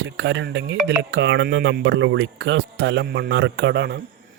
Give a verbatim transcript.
ആവശ്യക്കാരുണ്ടെങ്കിൽ ഇതിൽ കാണുന്ന നമ്പറിൽ വിളിക്കുക. സ്ഥലം മണ്ണാർക്കാടാണ്.